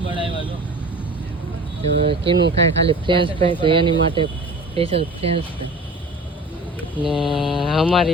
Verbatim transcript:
કેનું કાંઈ ખાલી French fry તો એની માટે સ્પેશિયલ ફ્રેન્ચ ફ્રાય ને અમારી